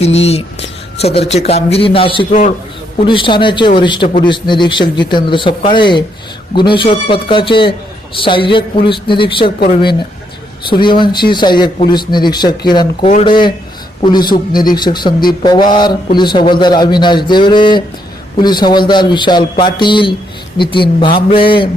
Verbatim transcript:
केली. सदरची कामगिरी Nashik road police ठाण्याचे वरिष्ठ पोलीस निरीक्षक जितेंद्र सपकाळे, गुन्हे शोध पथकाचे सहाय्यक पोलीस निरीक्षक प्रवीण सूर्यवंशी, सहाय्यक पोलीस निरीक्षक किरण कोरडे, पोलीस उपनिरीक्षक संदीप पवार, पोलीस हवालदार अविनाश देवरे, पोलीस हवालदार विशाल पाटील, नितीन भांबरे,